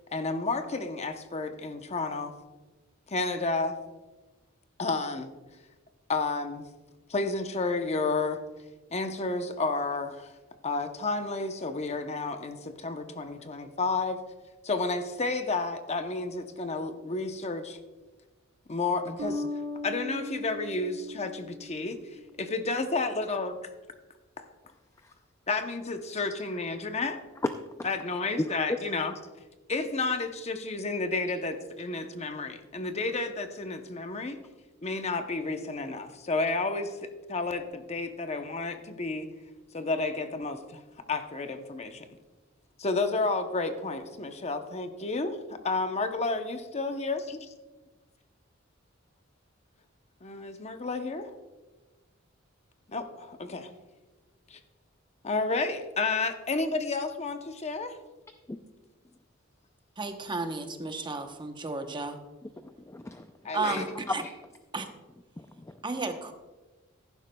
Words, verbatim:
and a marketing expert in Toronto, Canada. Um, um, please ensure your answers are uh, timely. So we are now in September twenty twenty-five. So when I say that, that means it's going to research more, because I don't know if you've ever used ChatGPT. If it does that little, that means it's searching the internet, that noise that, you know. If not, it's just using the data that's in its memory. And the data that's in its memory may not be recent enough. So I always tell it the date that I want it to be so that I get the most accurate information. So those are all great points, Michelle. Thank you. Uh, Margala, are you still here? Uh, is Margala here? Nope. Okay. All right. Uh, anybody else want to share? Hi, Connie. It's Michelle from Georgia. Um, I had a